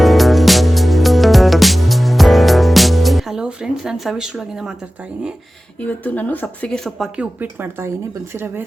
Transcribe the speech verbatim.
Hello friends, ನಾನು ಸವಿಶ್ ವ್ಲಾಗಿಂದ ಮಾತಾಡ್ತಾ ಇದ್ದೀನಿ. ಇವತ್ತು ನಾನು ಸಬ್ಸಿಗೆ ಸೊಪ್ಪು ಹಾಕಿ ಉಪ್ಪಿಟ್ಟು ಮಾಡ್ತಾ ಇದ್ದೀನಿ. ಬನ್ಸಿ ರವೆ